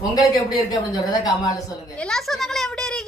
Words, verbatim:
உங்களுக்கு எப்படி இருக்கு அப்படின்னு சொல்றத கமெண்ட்ல சொல்லுங்க. எல்லா சொந்தங்களும் எப்படி இருக்கு?